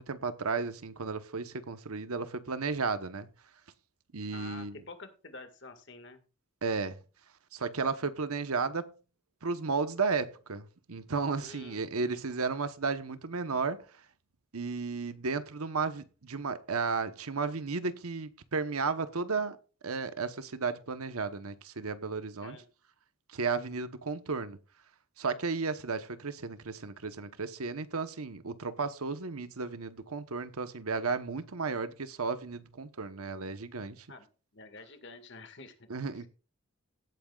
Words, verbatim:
tempo atrás, assim, quando ela foi ser construída, ela foi planejada, né? Ah, tem E poucas cidades assim, né? é, só que ela foi planejada para os moldes da época. Então, assim, e- Hum, eles fizeram uma cidade muito menor e dentro de uma, avi- de uma ah, tinha uma avenida que, que permeava toda eh, essa cidade planejada, né? Que seria Belo Horizonte, é. que é a Avenida do Contorno. Só que aí a cidade foi crescendo, crescendo, crescendo, crescendo. Então, assim, ultrapassou os limites da Avenida do Contorno. Então, assim, B H é muito maior do que só a Avenida do Contorno, né? Ela é gigante. Ah, B H é gigante, né?